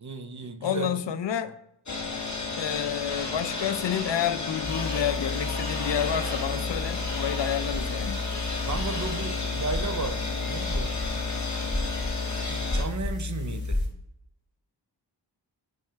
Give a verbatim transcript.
İyi iyi Ondan güzel. sonra eee, başka senin eğer duyduğun veya görmek istediğin bir yer varsa bana söyle. Orayı da ayarlarız yani. Kanka bu bir yayla var. Neydi? Çamlıhemşin miydi?